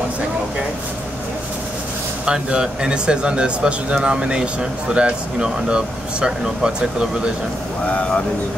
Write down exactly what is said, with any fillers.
One second, okay? Under, and it says under special denomination, so that's, you know, under a certain or particular religion. Wow, I didn't even